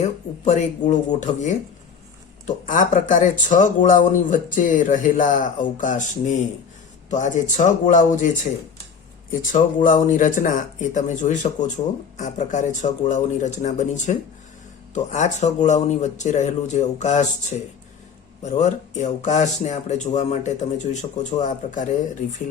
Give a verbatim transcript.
ઉપર એક ગોળો ગોઠવીએ તો આ પ્રકારે છ ગોળાઓની વચ્ચે રહેલા અવકાશને, તો આ જે છ ગોળાઓ જે છે એ છ ગોળાઓની રચના એ તમે જોઈ શકો છો. આ પ્રકારે છ ગોળાઓની રચના બની છે. તો આ છ ગોળાઓની વચ્ચે રહેલું જે અવકાશ છે, બરોબર, એ અવકાશને આપણે જોવા માટે તમે જોઈ શકો છો આ પ્રકારે રિફિલ